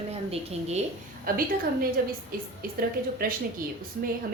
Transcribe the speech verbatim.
में हम देखेंगे, अभी तक हमने जब इस इस इस तरह के जो प्रश्न किए उसमें हमें